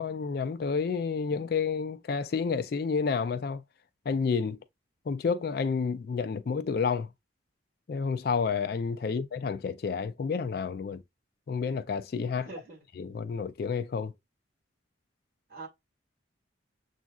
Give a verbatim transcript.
nhắm tới những cái ca sĩ, nghệ sĩ như thế nào mà sao anh nhìn hôm trước anh nhận được mỗi Tự Long, thế hôm sau rồi anh thấy mấy thằng trẻ trẻ anh không biết thằng nào luôn, không biết là ca sĩ hát thì có nổi tiếng hay không. À,